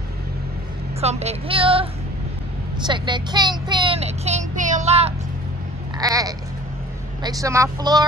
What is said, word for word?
Come back here. Check that kingpin, that kingpin lock. All right. Make sure my floor